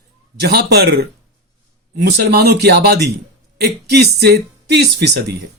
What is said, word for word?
जहां पर मुसलमानों की आबादी इक्कीस से तीस फीसदी है।